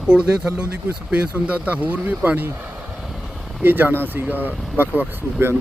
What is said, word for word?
ਪੁਲ ਦੇ ਥੱਲੋਂ ਦੀ ਕੋਈ ਸਪੇਸ ਹੁੰਦਾ ਤਾਂ ਹੋਰ ਵੀ ਪਾਣੀ ਇਹ ਜਾਣਾ ਸੀਗਾ ਵੱਖ ਵੱਖ ਸੂਬਿਆਂ ਨੂੰ।